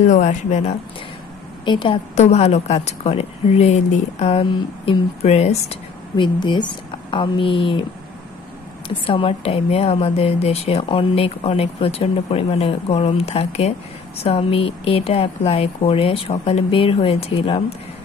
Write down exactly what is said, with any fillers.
লো আসবে না। এটা এত ভালো কাজ করে, really I am impressed with this. আমি সামার টাইমে আমাদের দেশে অনেক অনেক প্রচন্ড পরিমাণে গরম থাকে, সো আমি এটা অ্যাপ্লাই করে সকালে বের হয়েছিলাম।